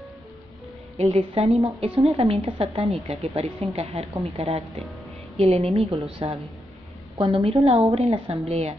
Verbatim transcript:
El desánimo es una herramienta satánica que parece encajar con mi carácter, y el enemigo lo sabe. Cuando miro la obra en la asamblea,